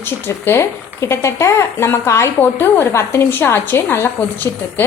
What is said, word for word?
கொதிச்சிட்ருக்கு. கிட்டத்தட்ட நம்ம காய் போட்டு ஒரு பத்து நிமிஷம் ஆச்சு. நல்லா கொதிச்சிட்ருக்கு.